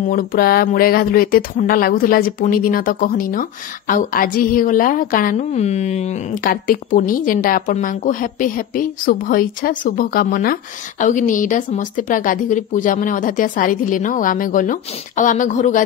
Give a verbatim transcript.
मुड़ पूरा मुड़े गाधलु एते ठंडा लागुला जे पुनी दिन तो कहनी न आउ आज हे गला कानानु कार्तिक पुनी जेंटा आपण मांको हैप्पी हैप्पी शुभ इच्छा शुभ कामना आउ कि नीडा समस्ते पूरा गाधी करी पूजा माने अधातिया सारी थिले न आमे गलो आउ आमे घरु